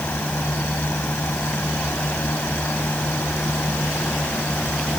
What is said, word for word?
(no speech)